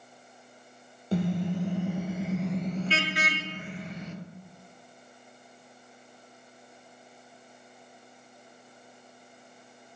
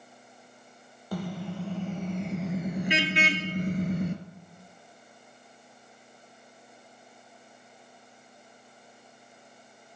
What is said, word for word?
(no speech)